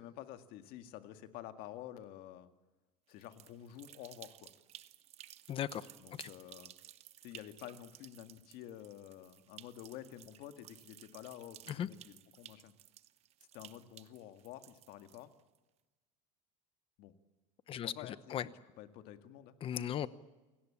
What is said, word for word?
Même pas ça, c'était, tu sais, il s'adressait pas la parole. euh, c'est genre bonjour, au revoir, quoi. D'accord, Donc, ok. euh, tu sais, il n'y avait pas non plus une amitié euh, en mode ouais, t'es mon pote, et dès qu'il était pas là, oh, putain, Mhm. le mec, il est trop con, machin. C'était un mode bonjour, au revoir, ils se parlaient pas. Bon, Je vois ce pourquoi que pas, tu hein, veux tu sais, dire. Ouais. tu peux pas être pote avec tout le monde, hein. Non.